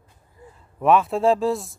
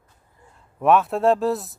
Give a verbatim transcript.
Vaqtida biz